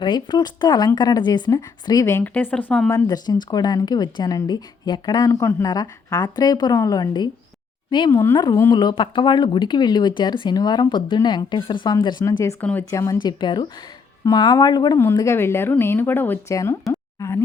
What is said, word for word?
Dry ఫ్రూట్స్తో అలంకరణ చేసిన శ్రీ వెంకటేశ్వర స్వామిని దర్శించుకోవడానికి వచ్చానండి. ఎక్కడ అనుకుంటున్నారా? ఆత్రేయపురంలో అండి. మేమున్న రూములో పక్క వాళ్ళు గుడికి వెళ్ళి వచ్చారు. శనివారం పొద్దున్నే వెంకటేశ్వర స్వామి దర్శనం చేసుకుని వచ్చామని చెప్పారు. మా వాళ్ళు కూడా ముందుగా వెళ్ళారు, నేను కూడా వచ్చాను. కానీ